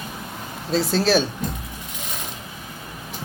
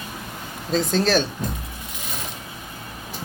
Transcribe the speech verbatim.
এটা কি সিঙ্গেল?